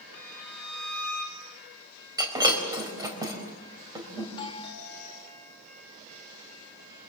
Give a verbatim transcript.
(no speech)